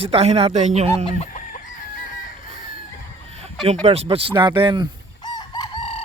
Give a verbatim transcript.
Bisitahin natin yung yung first batch natin.